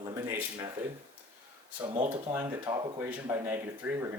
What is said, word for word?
elimination method. So multiplying the top equation by negative three, we're going